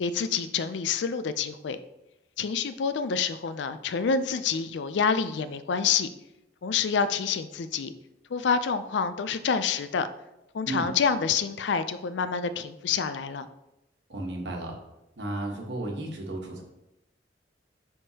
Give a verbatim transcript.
给自己整理思路的机会。情绪波动的时候呢，承认自己有压力也没关系，同时要提醒自己，突发状况都是暂时的，通常嗯，这样的心态就会慢慢的平复下来了。我明白了。那如果我一直都处在